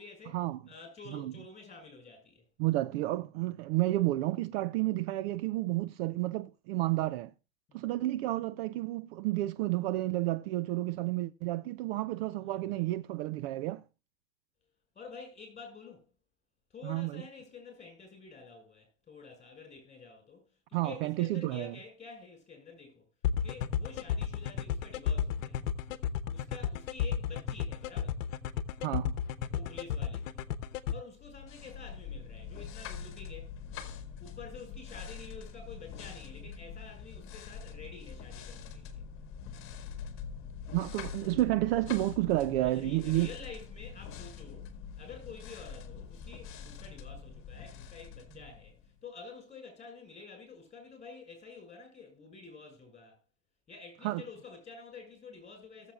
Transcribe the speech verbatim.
ऐसे हाँ चोरों चोरों में शामिल हो जाती है हो जाती है। और मैं ये बोल रहा हूँ कि स्टार्टिंग में दिखाया गया कि वो बहुत सर मतलब ईमानदार है, तो सडनली क्या हो जाता है कि वो अपने देश को धोखा देने लग जाती है और चोरों के साथ मिल जाती है, तो वहां पे थोड़ा सा हुआ कि नहीं ये थोड़ा गलत दिखाया गया। और भाई एक बात बोलूं, हाँ थोड़ा सा भाई। है ना इसके अंदर फैंटेसी भी डाला हुआ है थोड़ा सा अगर देखने जाओ तो। क्योंकि हाँ इसके फैंटेसी अंदर तो है। किया क्या है क्या है इसके अंदर देखो कि वो शादीशुदा थी, उसका डिवोर्स हो गया, उसका उसकी एक बच्ची है बराबर, हाँ वो पुलिस वाली, और उसको सामने कैसा आदमी मिल रहा है जो इतना गुड लुकिंग है, ऊपर से उसकी शादी नहीं है, उसका कोई बच्चा नहीं है, लेकिन ऐसा आदमी उसके साथ रेडी है शादी करने के हाँ, तो इसमें फैंटेसाइज तो बहुत कुछ करा गया है लिए। ये, ये रियल लाइफ में आप सोचो, अगर कोई भी औरत हो, उसकी उसका डिवोर्स हो चुका है, उसका एक बच्चा है, तो अगर उसको एक अच्छा आदमी मिलेगा भी तो उसका भी तो भाई ऐसा ही होगा ना कि वो भी डिवोर्स होगा, या एटलीस्ट हाँ चलो उसका बच्चा ना हो तो एटलीस्ट वो डिवोर्स होगा, ऐसा